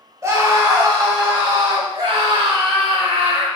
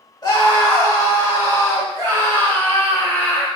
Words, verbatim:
(no speech)